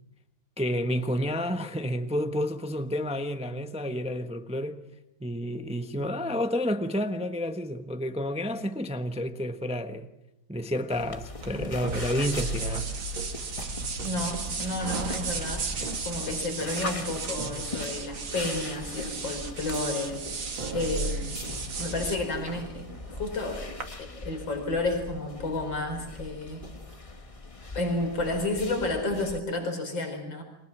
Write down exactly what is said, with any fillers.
que mi cuñada eh, puso, puso, puso un tema ahí en la mesa y era de folclore. Y, y dijimos, ah, vos también lo escuchás, mirá qué gracioso. Porque como que no se escucha mucho, viste, fuera de, de ciertas pro- provincias y demás. No, no, no, es verdad. Como que se perdió un poco eso de las peñas y el folclore. Eh, me parece que también es justo eh, el folclore es como un poco más, eh, en- por así decirlo, para todos los estratos sociales, ¿no?